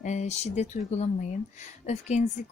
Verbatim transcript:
şiddet uygulamayın. Öfkenizi